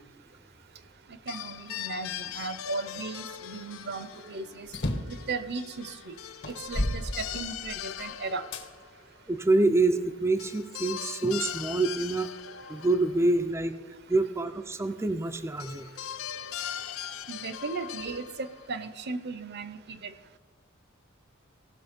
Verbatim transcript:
I can only imagine. I've always been drawn to places with a rich history. It's like just stepping into a different era. It really is. It makes you feel so small in a good way, like you're part of something much larger. Definitely, it's a connection to humanity that